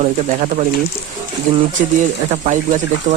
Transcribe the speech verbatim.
আপনাদেরকে দেখাতে পারিনি যে নিচে দিয়ে একটা পাইপ গেছে দেখতে পাচ্ছেন।